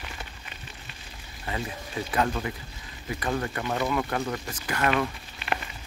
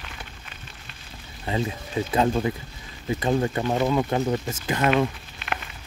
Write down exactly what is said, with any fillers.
El, el caldo de el caldo de camarón o caldo de pescado.